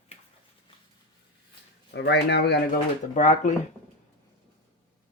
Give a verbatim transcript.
But right now we're going to go with the broccoli.